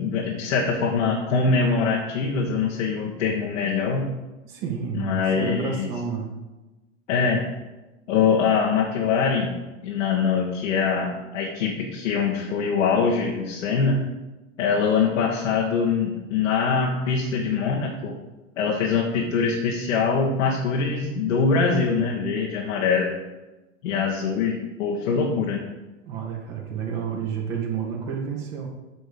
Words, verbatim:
de certa forma, comemorativas, eu não sei o termo melhor, Sim, mas celebração, né. é, o a McLaren na no que é a a equipe que onde foi o auge do Senna, ela o ano passado na pista de Mônaco, ela fez uma pintura especial com as cores do Brasil, né, verde, amarelo e azul e, pô, foi loucura. Olha, cara, que legal. E G P de Mônaco ele venceu.